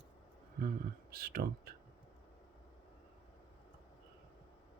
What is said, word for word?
Hmm, stumped.